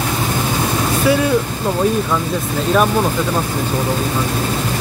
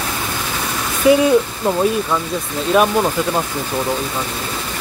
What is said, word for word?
捨てるのもいい感じですね。いらんもの捨ててますね、ちょうどいい感じ。